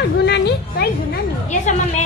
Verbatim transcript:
Guna nih, saya guna nih. Dia sama